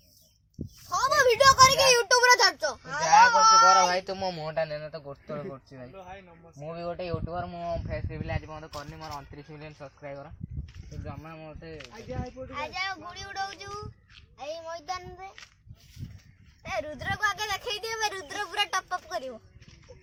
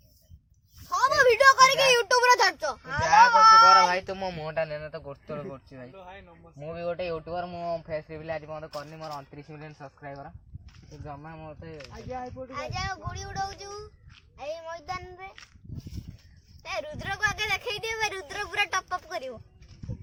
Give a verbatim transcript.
हम वीडियो करके YouTube रे धरतो जा करछ कर भाई तुम मोटा लेना तो गोटो करछ भाई मु भी गोटे यूट्यूबर मु फेस रिवील आज मते करनी मोर उनतीस मिलियन सब्सक्राइबर तो जमा मते आज आज गुडी उडाउछु एई मैदान रे ते रुद्र को आगे देखै दे रुद्र पूरा टॉप अप करिवो